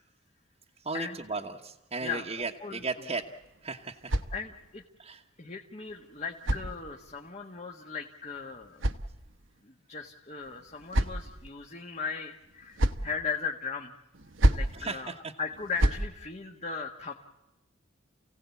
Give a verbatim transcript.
Only two and bottles, and then you, yeah, you get you only get two. hit. And it hit me like uh, someone was like uh, just uh, someone was using my head as a drum. Like uh, I could actually feel the thump